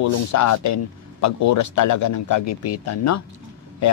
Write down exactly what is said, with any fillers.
tulong sa atin pag oras talaga ng kagipitan, no?